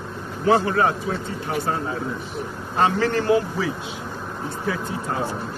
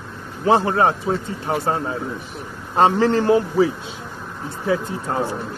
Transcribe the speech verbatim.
one hundred twenty thousand naira, and minimum wage is thirty thousand.